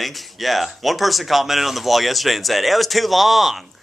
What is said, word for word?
Yeah, one person commented on the vlog yesterday and said, it was too long.